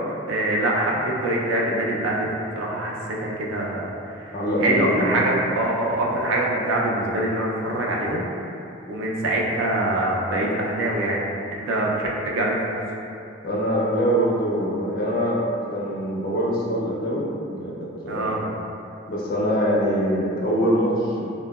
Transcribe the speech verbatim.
آه لا حبيت طريقة لعب النادي الاهلي بصراحة، حسيتها كده هي علقت اكتر معاك. حاجة اه آه، اكتر حاجة ممتعة بالنسبة لي ان انا اتفرج عليها. ومن ساعتها بقيت اهلاوي. يعني انت بتشجع مين في مصر؟ انا اهلاوي برضو، يعني انا كان بابايا بس هو اللي اهلاوي جامد ف اه بس انا يعني اول ماتش